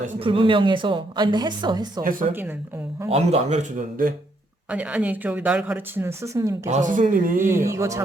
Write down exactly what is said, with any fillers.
불분명해서 아니 근데 했어 했어 했어요? 하기는 어, 한 아무도 안 가르쳐줬는데? 아니 아니 저기 날 가르치는 스승님께서 아 스승님이 이, 이거 아.